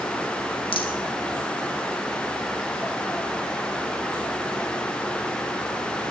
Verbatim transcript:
(no speech)